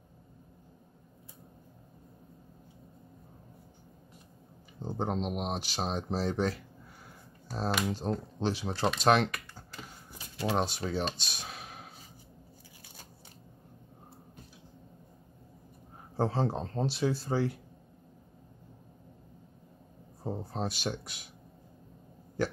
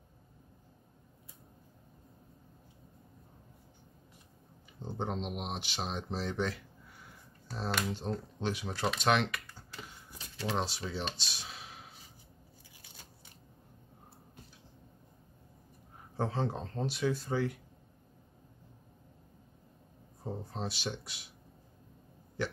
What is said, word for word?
A little bit on the large side maybe. And, oh, losing my drop tank. What else have we got? Oh, hang on. One, two, three, four, five, six. Yep,